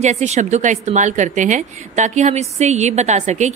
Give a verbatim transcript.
जैसे शब्दों का इस्तेमाल करते हैं ताकि हम इससे ये बता सकें